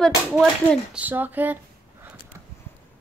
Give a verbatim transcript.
But weapon, socket.